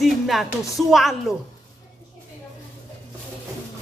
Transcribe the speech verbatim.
Dignato, suallo.